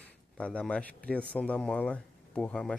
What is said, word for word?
para dar mais pressão da mola, empurrar mais